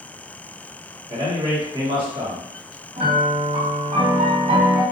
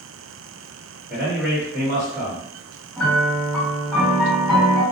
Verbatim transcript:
At any rate, they must come.